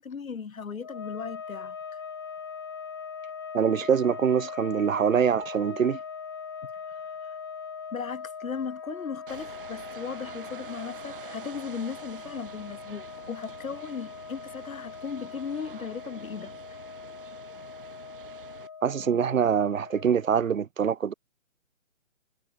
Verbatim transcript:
تبني هويتك بالوعي بتاعك. أنا مش لازم أكون نسخة من اللي حواليّا عشان أنتمي؟ بالعكس، لمّا تكون مختلف بس واضح وصادق مع نفسك، هتجذب الناس اللي فعلًا بيناسبوك، وهتكوّن أنت ساعتها هتكون بتبني دايرتك بإيدك. حاسس إن إحنا محتاجين نتعلم التناقض